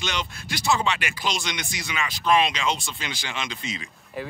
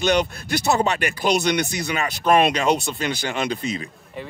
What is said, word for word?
left. Just talk about that closing the season out strong in hopes of finishing undefeated.